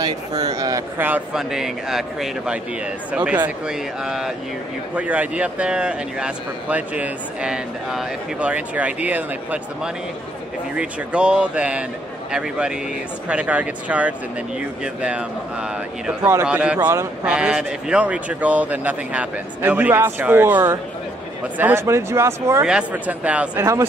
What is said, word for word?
For uh, crowdfunding uh, creative ideas. So okay. basically uh, you, you put your idea up there and you ask for pledges, and uh, if people are into your idea, then they pledge the money. If you reach your goal, then everybody's credit card gets charged, and then you give them uh, you know, the product, the product that you product, promised. And if you don't reach your goal, then nothing happens. And Nobody you gets asked charged. For What's that? How much money did you ask for? We asked for ten thousand dollars. And how much